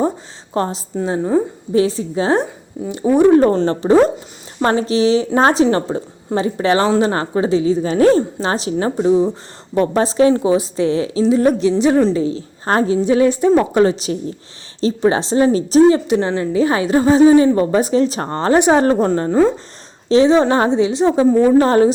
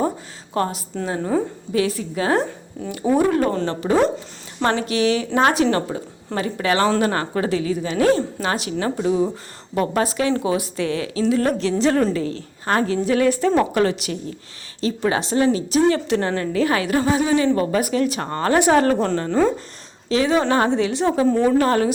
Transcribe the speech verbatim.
కాస్తున్నాను. బేసిక్గా ఊరుల్లో ఉన్నప్పుడు మనకి నా చిన్నప్పుడు, మరి ఇప్పుడు ఎలా ఉందో నాకు కూడా తెలియదు, కానీ నా చిన్నప్పుడు బొబ్బాస్కాయని కోస్తే ఇందులో గింజలు ఉండేవి. ఆ గింజలు వేస్తే మొక్కలు వచ్చేవి. ఇప్పుడు అసలు నిజం చెప్తున్నానండి, హైదరాబాద్లో నేను బొబ్బాస్కాయలు చాలాసార్లు కొన్నాను. ఏదో నాకు తెలిసి ఒక మూడు నాలుగు